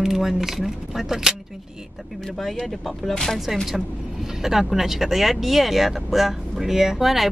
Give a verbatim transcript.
twenty-one ni semua. I thought it's only twenty-eight, tapi bila bayar dia forty-eight. So I macam takkan aku nak cakap tak jadi kan. Ya tak apa lah, boleh lah. One I